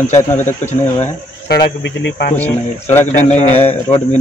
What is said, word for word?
पंचायत में अभी तक कुछ नहीं हुआ है। सड़क, बिजली, पानी कुछ नहीं, सड़क भी नहीं है, रोड भी